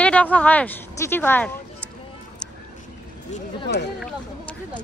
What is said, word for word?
Det er derfor højt. Det er det godt.